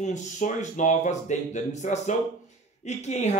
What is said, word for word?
funções novas dentro da administração e que, em